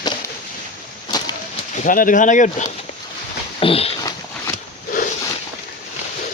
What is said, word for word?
Daghan na, daghan na yun.